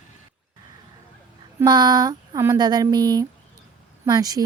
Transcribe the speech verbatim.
মা, আমার দাদার মেয়ে, মাসি